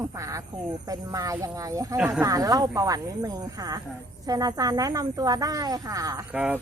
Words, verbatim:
สาคูเป็นมายังไงให้อาจารย์เล่าประวัตินิดนึงค่ะเชิญอาจารย์แนะนำตัวได้ค่ะครับ